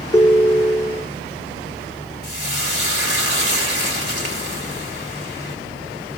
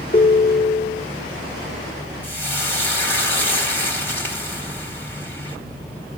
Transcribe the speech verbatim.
(no speech)